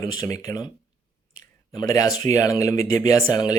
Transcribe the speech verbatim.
ശ്രമിക്കണം. നമ്മുടെ രാഷ്ട്രീയമാണെങ്കിലും വിദ്യാഭ്യാസമാണെങ്കിലും